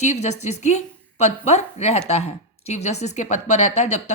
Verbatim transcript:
chief justice की पद पर रहता है, चीफ जस्टिस के पद पर रहता है जब तक